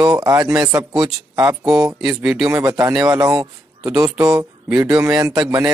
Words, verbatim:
तो आज मैं सब कुछ आपको इस वीडियो में बताने वाला हूं। तो दोस्तों वीडियो में अंत तक बने